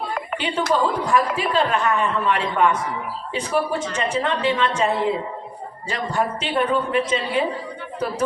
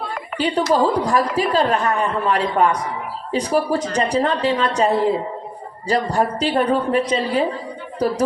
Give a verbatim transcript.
ये तो बहुत भक्ति कर रहा है हमारे पास, इसको कुछ जचना देना चाहिए। जब भक्ति के रूप में चलिए तो